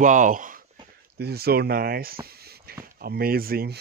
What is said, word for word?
Wow, this is so nice, amazing.